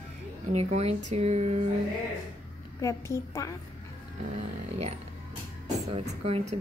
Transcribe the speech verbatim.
And you're going to repeat that? Uh, yeah. So it's going to